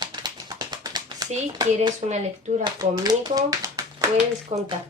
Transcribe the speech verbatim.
Si quieres una lectura conmigo, puedes contactar